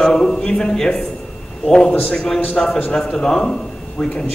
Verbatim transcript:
So even if all of the signaling stuff is left alone, we can